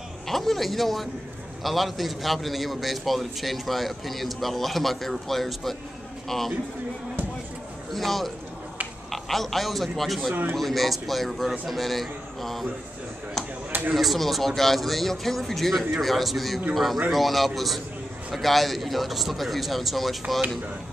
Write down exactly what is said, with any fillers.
I'm gonna, you know what? A lot of things have happened in the game of baseball that have changed my opinions about a lot of my favorite players, but um, you know, I, I always like watching like Willie Mays play, Roberto Clemente, um, you know, some of those old guys, and then you know Ken Griffey Junior To be honest with you, um, growing up was a guy that you know just looked like he was having so much fun, and